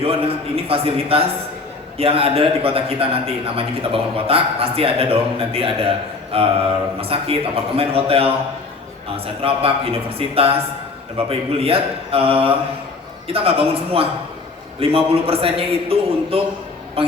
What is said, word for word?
Ini fasilitas yang ada di kota kita nanti, namanya Kita Bangun Kota, pasti ada dong, nanti ada uh, rumah sakit, apartemen, hotel, uh, Central Park, universitas. Dan Bapak Ibu lihat, uh, kita nggak bangun semua, lima puluh persennya itu untuk